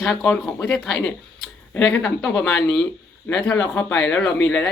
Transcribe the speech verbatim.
ประชากรของประเทศไทยเนี่ยรายได้ขั้นต่ำต้องประมาณนี้แล้วถ้าเราเข้าไปแล้วเรามีรายได้